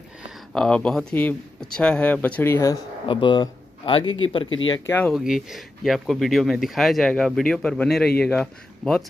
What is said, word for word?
बहुत ही अच्छा है, बछड़ी है। अब आगे की प्रक्रिया क्या होगी ये आपको वीडियो में दिखाया जाएगा, वीडियो पर बने रहिएगा। बहुत